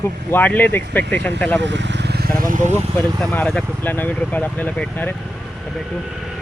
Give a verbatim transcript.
खूप वाढलेत एक्सपेक्टेशन त्याला बघून. तर आपण बघू बरेचसा महाराजा कुठल्या नवीन रूपात आपल्याला भेटणार आहे. तर भेटू.